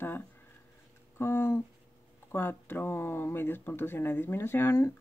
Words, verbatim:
con cuatro medios puntos y una disminución,